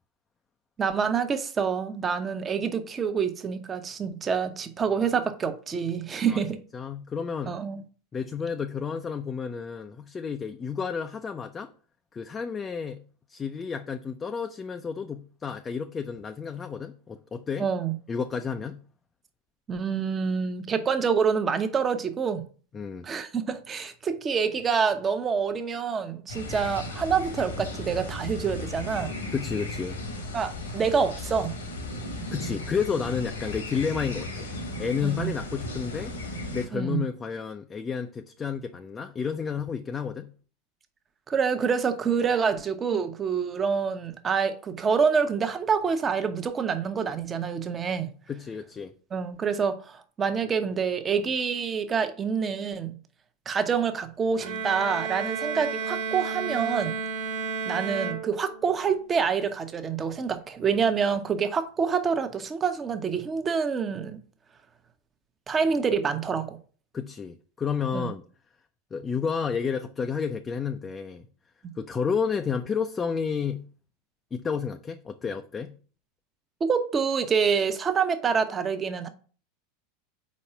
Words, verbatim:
나만 하겠어. 나는 애기도 키우고 있으니까 진짜 집하고 회사밖에 없지. 아, 진짜? 그러면 어, 내 주변에도 결혼한 사람 보면은 확실히 이제 육아를 하자마자 그 삶의 질이 약간 좀 떨어지면서도 높다. 약간 이렇게 좀 난 생각을 하거든? 어, 어때? 어. 육아까지 하면? 음, 객관적으로는 많이 떨어지고, 음. 특히 애기가 너무 어리면 진짜 하나부터 열까지 내가 다 해줘야 되잖아. 그치, 그치. 그러니까 내가 없어. 그치. 그래서 나는 약간 그 딜레마인 것 같아. 애는 빨리 음, 낳고 싶은데 내 젊음을 음. 과연 애기한테 투자하는 게 맞나? 이런 생각을 하고 있긴 하거든? 그래, 그래서 그래가지고 그런 아이, 그 결혼을 근데 한다고 해서 아이를 무조건 낳는 건 아니잖아, 요즘에. 그치, 그치. 어, 그래서 만약에 근데 아기가 있는 가정을 갖고 싶다라는 생각이 확고하면 나는 그 확고할 때 아이를 가져야 된다고 생각해. 왜냐하면 그게 확고하더라도 순간순간 되게 힘든 타이밍들이 많더라고. 그치. 응. 그러면 그 육아 얘기를 갑자기 하게 됐긴 했는데 그 결혼에 대한 필요성이 있다고 생각해? 어때? 어때? 그것도 이제 사람에 따라 다르기는